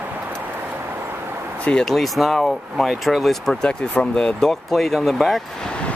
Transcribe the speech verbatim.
See, at least now my trailer is protected from the dog plate on the back.